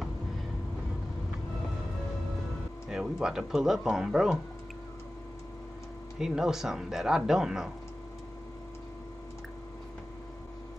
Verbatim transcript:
Yeah, we about to pull up on bro. He knows something that I don't know.